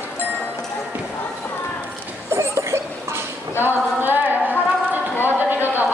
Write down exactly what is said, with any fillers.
나 오늘 할아버지 도와드리려다가